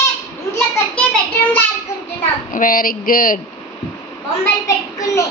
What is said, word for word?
ఇంట్లో కట్టే బెడ్రూమ్ లో ఆడుకుంటున్నాం. Very good. బొమ్మలు పెట్టుకునే